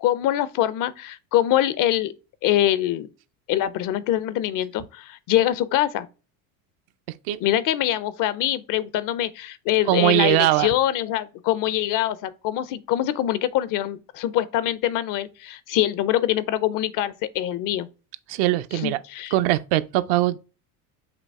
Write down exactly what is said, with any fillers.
cómo la forma, cómo el, el, el, el- la persona que da el mantenimiento llega a su casa. Es que, Mira que me llamó, fue a mí, preguntándome eh, ¿cómo eh, la llegaba? dirección, o sea, cómo llegaba, o sea, cómo, si, cómo se comunica con el señor supuestamente Manuel, si el número que tiene para comunicarse es el mío. Cielo, es que mira, con respecto a pago